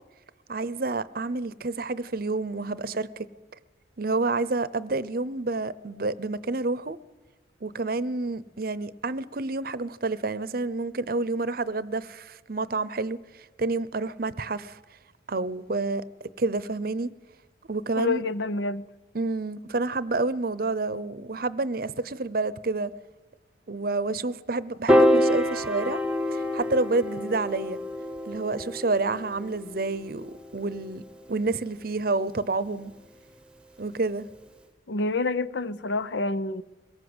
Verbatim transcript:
عايزة أعمل كذا حاجة في اليوم وهبقى أشاركك. اللي هو عايزة أبدأ اليوم ب... ب... بمكان أروحه، وكمان يعني أعمل كل يوم حاجة مختلفة. يعني مثلا ممكن أول يوم أروح أتغدى في مطعم حلو، تاني يوم أروح متحف أو كده، فهماني؟ حلوة وكمان جدا بجد. مم، فأنا حابة أوي الموضوع ده، وحابة إني أستكشف البلد كده و- واشوف. بحب بحب اتمشى قوي في الشوارع، حتى لو بلد جديدة عليا. اللي هو اشوف شوارعها عاملة ازاي، وال... والناس اللي فيها وطبعهم وكده. جميلة جدا بصراحة يعني.